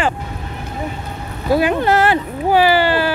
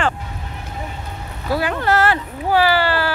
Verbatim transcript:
Cố gắng lên. Wow.